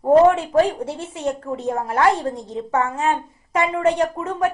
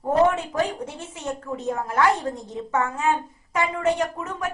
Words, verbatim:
ஓடி போய் உதவி செய்யக்கூடியவங்களா இவங்க இருப்பாங்க. தன்னுடைய குடும்ப